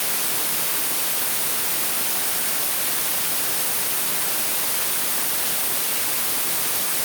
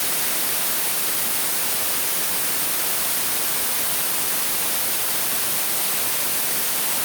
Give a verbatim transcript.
(no speech)